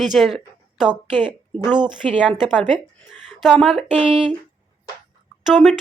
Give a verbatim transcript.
নিজের ত্বককে গ্লো ফিরিয়ে আনতে পারবে। তো আমার এই টমেটো